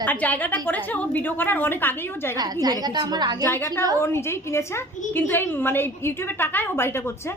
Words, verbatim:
আর জায়গাটা করেছে ও ভিডিও করার অনেক আগেই ও জায়গাটা কিনে রেখেছিল, জায়গাটা ও নিজেই কিনেছে, কিন্তু এই মানে ইউটিউবের টাকায় ও বাড়িটা করছে।